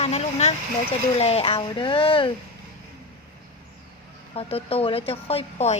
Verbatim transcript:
นะลูกนะเดี๋ยวจะดูแลเอาเด้อพอโตๆแล้วจะค่อยปล่อย